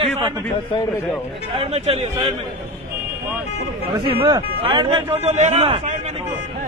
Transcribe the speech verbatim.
Side में जाओ, side में चलिए, साइड में साइड में जो जो ले रहा है साइड में निकलो।